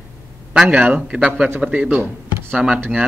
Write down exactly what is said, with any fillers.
tanggal kita buat seperti itu, sama dengan